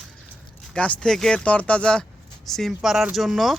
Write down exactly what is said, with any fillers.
গাছ থেকে তরতাজা সিম পাড়ার জন্য